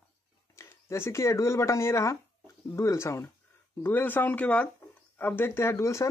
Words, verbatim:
जैसे कि ये डुअल बटन ये रहा, डुअल साउंड। डुअल साउंड के बाद अब देखते हैं डुअल साउंड